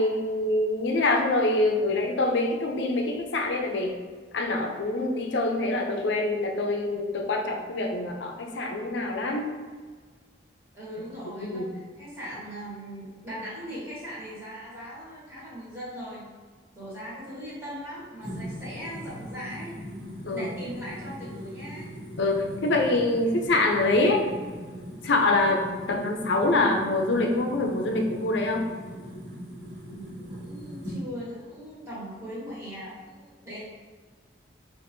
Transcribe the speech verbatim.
như thế nào, xong rồi gửi lại cho tôi mấy cái thông tin mấy cái khách sạn ấy, tại vì ăn ở cũng đi chơi như thế là tôi quên, là tôi tôi quan trọng cái việc ở khách sạn như thế nào lắm. Ừ, đúng rồi. Mà Ừ. khách sạn ừm, Đà Nẵng thì khách sạn thì giá giá khá là bình dân rồi, rồi giá cái thứ yên tâm lắm, mà sạch sẽ rộng rãi. Để Ừ. tìm lại cho tỷ gửi nhá. Ừ. Thế vậy khách sạn ở đấy ấy, sợ là tầm tháng sáu là mùa du lịch không, có phải mùa du lịch của khu đấy không? Cũng chưa, cũng tầm cuối mùa hè. Để